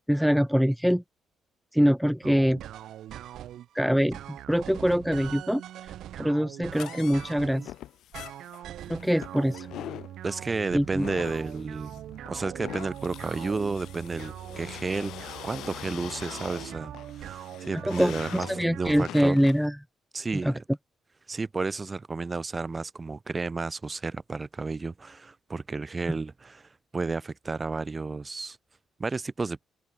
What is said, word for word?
te salga por el gel, sino porque cabe tu propio cuero cabelludo produce, creo que mucha grasa. Creo que es por eso. Es que Y depende del... O sea, es que depende del cuero cabelludo, depende del qué gel, cuánto gel uses, ¿sabes? O sea, sí depende tampoco, de no más sabía de que un el factor. gel era un Sí, factor. sí, por eso se recomienda usar más como cremas o cera para el cabello, porque el gel puede afectar a varios, varios tipos de